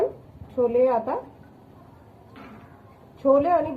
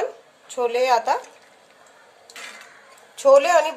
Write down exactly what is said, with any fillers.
छोले आता छोले आणि